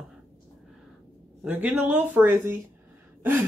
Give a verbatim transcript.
They're getting a little frizzy.